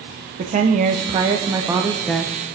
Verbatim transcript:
For ten years prior to my father's death,